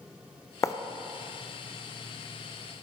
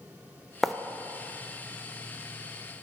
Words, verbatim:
(no speech)